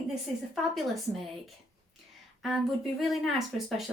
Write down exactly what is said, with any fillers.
This is a fabulous make and would be really nice for a special